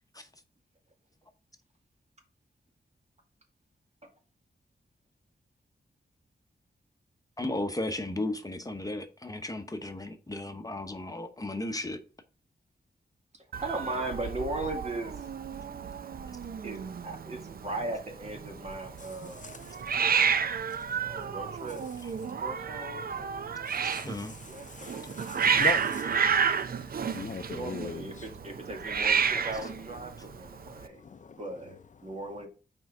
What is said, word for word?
I'm old fashioned boost when it comes to that. I ain't trying to put them them eyes on my on my new shit. I don't mind, but New Orleans is is it's right at the edge of my uh, road trip. Mm-hmm. Normally, if it, if it takes me more than six hours to drive, but New Orleans.